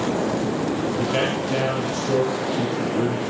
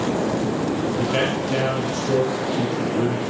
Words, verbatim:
Okay, now just go keep the